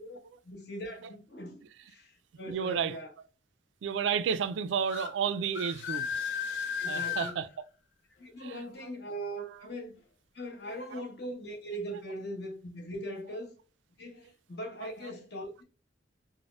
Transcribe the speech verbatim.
You see that? Good, You were good. right. Yeah, You were right. Is something for all the age groups. exactly. You know, one thing, uh, I mean, I mean, I don't want to make any comparisons with Disney characters, okay? But I guess Tom